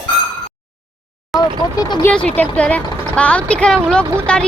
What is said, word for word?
પોતે તો ગયો છે ટ્રેક્ટરે, આવતીકાલે વ્લોગ ઉતારી